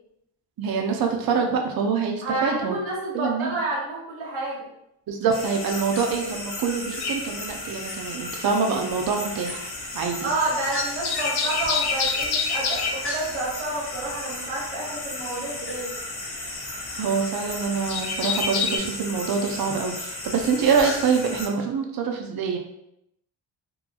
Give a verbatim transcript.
هي الناس هتتفرّج بقى، فهو هيستفاد هيعلّموا هو الناس كل الناس. البلطجة، يعلّموهم كل حاجة. بالضبط، هيبقى الموضوع إيه، طب ما كلّه بيشوف كده، طب ما أنا أقتل أنا كمان، أنتِ فاهمة، بقى الموضوع متاح، عادي. آه، بقى الناس بلطجة وبقت قِلّة أدب، وفي ناس بقت صعبة بصراحة، أنا مش عارفة آخرة المواضيع دي إيه. هو فعلًا أنا بصراحة برضه باشوف الموضوع ده صعب أوي. طب بس أنتِ إيه رأيِك طيب إحنا المفروض نتصرّف إزاي؟